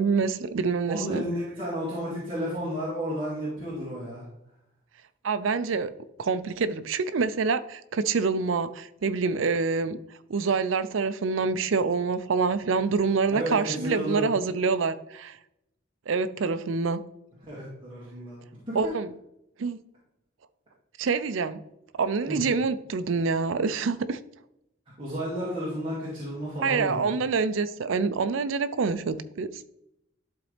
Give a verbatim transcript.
Nesi, bilmem Orada nesini. elinde bir tane otomatik telefon var. Oradan yapıyordur o ya. Abi bence komplikedir. Çünkü mesela kaçırılma, ne bileyim e, uzaylılar tarafından bir şey olma falan filan durumlarına Evet, karşı bile bunları ezberledim. hazırlıyorlar. Evet tarafından. Evet, tarafından. Oğlum şey diyeceğim. Abi ne Hı. diyeceğimi unutturdun ya. Uzaylılar tarafından kaçırılma Hayır falan ya, ondan diyordun. öncesi. Ondan önce ne konuşuyorduk biz?